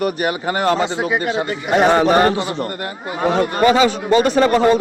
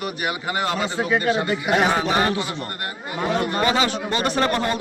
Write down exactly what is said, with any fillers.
তো জেলখানায় আমাদের লোকদের সাথে কথা বলতেছিল কথা বলতেছিল কথা